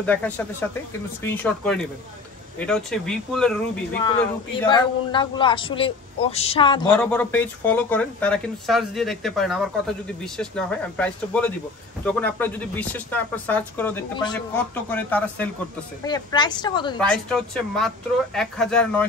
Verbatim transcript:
দেখার সাথে সাথে কিন্তু স্ক্রিনশট করে নেবেন। এটা হচ্ছে বিপুলের রুবি। বিপুলের রুবি এবার ওন্নাগুলো আসলে অসাধারণ। বড় বড় পেজ ফলো করেন তারা কিন্তু সার্চ দিয়ে দেখতে পারেন। আমার কথা যদি বিশ্বাস না হয় আমি প্রাইসটা বলে দিব, তখন আপনারা যদি বিশ্বাস না আপনারা সার্চ করে দেখতে পারেন যে কত করে তারা সেল করতেছে। ভাইয়া প্রাইসটা কত দিচ্ছেন? প্রাইসটা হচ্ছে মাত্র এক হাজার নয়শো